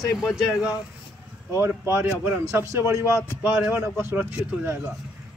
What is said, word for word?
से बच जाएगा और पर्यावरण, सबसे बड़ी बात पर्यावरण आपका सुरक्षित हो जाएगा।